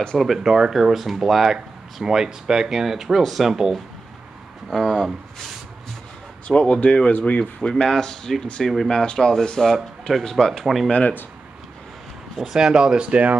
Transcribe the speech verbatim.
It's a little bit darker with some black, some white speck in it. It's real simple. Um, so what we'll do is we've we've masked, as you can see, we masked all this up. It took us about twenty minutes. We'll sand all this down.